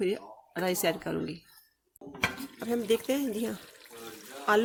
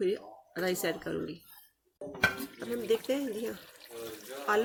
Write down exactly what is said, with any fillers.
फिर rice add करूँगी। और हम देखते हैं जी हाँ आलू